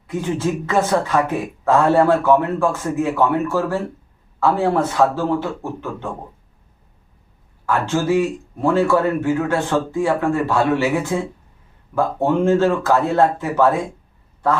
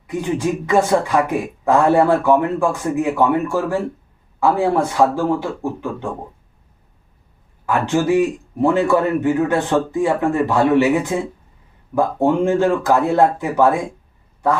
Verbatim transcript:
কিছু জিজ্ঞাসা থাকে তাহলে আমার কমেন্ট বক্সে গিয়ে কমেন্ট করবেন, আমি আমার সাধ্যমতো উত্তর দেব। আর যদি মনে করেন ভিডিওটা সত্যিই আপনাদের ভালো লেগেছে বা অন্যদেরও কাজে লাগতে পারে,